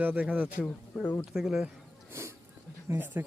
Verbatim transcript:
যা দেখা যাচ্ছে উপরে উঠতে গেলে নিচ থেকে